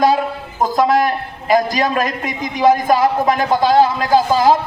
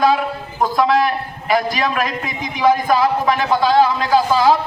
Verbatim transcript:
उस समय एसडीएम रही प्रीति तिवारी साहब को मैंने बताया, हमने कहा साहब